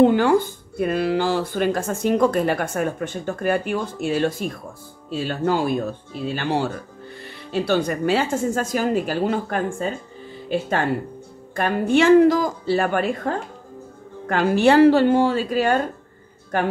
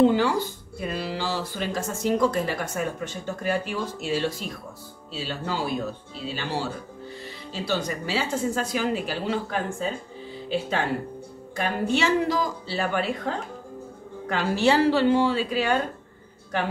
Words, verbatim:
unos tienen un nodo sur en casa cinco, que es la casa de los proyectos creativos y de los hijos, y de los novios, y del amor. Entonces me da esta sensación de que algunos cáncer están cambiando la pareja, cambiando el modo de crear, cambiando